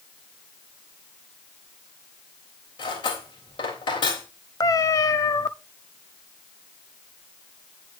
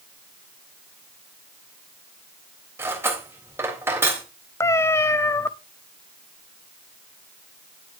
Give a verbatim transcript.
(no speech)